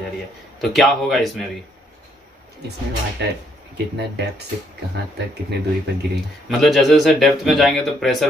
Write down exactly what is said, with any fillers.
जा रही है, तो क्या होगा इसमें भी? इसमें वाटर कितना डेप्थ से कहाँ तक कितनी दूरी पर गिरेगा, मतलब जैसे जैसे डेप्थ में जाएंगे तो प्रेशर